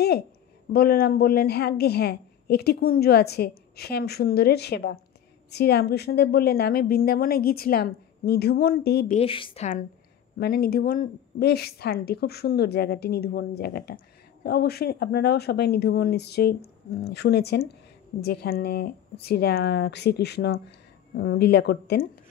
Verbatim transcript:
বলরাম বললেন, হ্যাঁ আজ্ঞে হ্যাঁ, একটি কুঞ্জ আছে, শ্যামসুন্দরের সেবা। শ্রীরামকৃষ্ণদেব বললেন, আমি বৃন্দাবনে গিয়েছিলাম, নিধুবনটি বেশ স্থান, মানে নিধুবন বেশ স্থানটি খুব সুন্দর জায়গাটি, নিধুবন জায়গাটা। অবশ্যই আপনারাও সবাই নিধুবন নিশ্চয়ই শুনেছেন, যেখানে শ্রীরা শ্রীকৃষ্ণ লীলা করতেন।